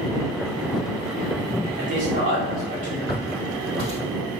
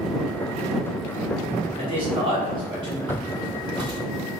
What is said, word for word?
Het is te hard, dat is wat je